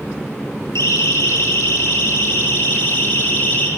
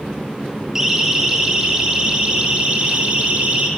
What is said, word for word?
(no speech)